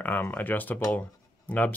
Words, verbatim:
um, adjustable nub